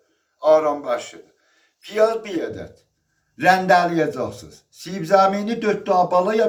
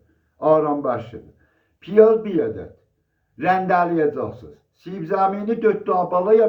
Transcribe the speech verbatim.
Aram başladı. Piyaz bir ədəd. Rəndələyəcəksiniz. Sibzəmini dörd dabalaya